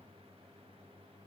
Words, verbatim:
(no speech)